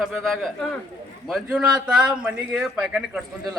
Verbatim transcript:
ಸಭೆದಾಗ ಮಂಜುನಾಥ ಮನಿಗೆ ಪಾಯ್ಕಾನಿ ಕಟ್ಸ್ಕೊಂದಿಲ್ಲ.